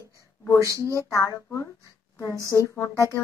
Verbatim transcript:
বসিয়ে তার উপর সেই ফোনটাকে